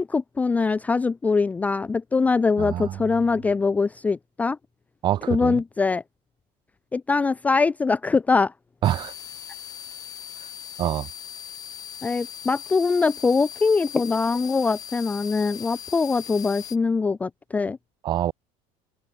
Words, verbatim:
쿠폰을 자주 뿌린다. 맥도날드보다 더 아, 저렴하게 먹을 수 있다. 아, 두 그래? 번째, 일단은 사이즈가 크다. 어, 에이, 맛도 근데 버거킹이 더 나은 것 같아, 나는. 와퍼가 더 맛있는 것 같아. 아,